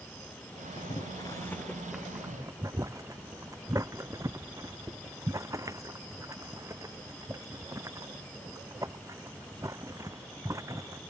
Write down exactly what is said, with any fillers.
(no speech)